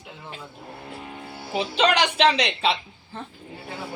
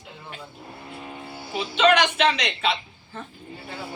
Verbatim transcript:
కొత్తోడు వస్తాండే